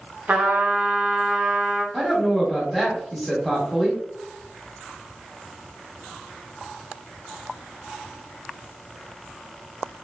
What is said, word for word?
I don't know about that, he said thoughtfully.